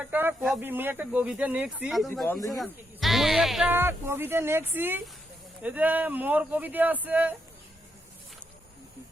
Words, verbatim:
একটা কবি মুই একটা কবিতা নেকছি মুই একটা কবিতা নেকছি এই যে মোর কবিতা আছে